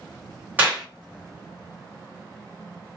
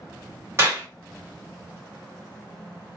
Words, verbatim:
(no speech)